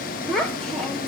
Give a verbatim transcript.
Nothing.